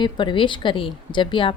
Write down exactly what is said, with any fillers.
में प्रवेश करें। जब भी आप